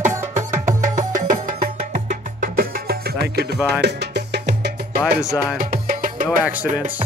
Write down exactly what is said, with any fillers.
Thank you, Divine. By design. No accidents.